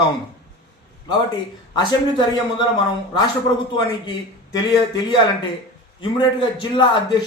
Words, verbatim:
ఉంది. కాబట్టి అసెంబ్లీ జరిగే ముందర మనం రాష్ట్ర ప్రభుత్వానికి తెలియ తెలియాలంటే ఇమ్మీడియట్గా జిల్లా అధ్యక్షుడు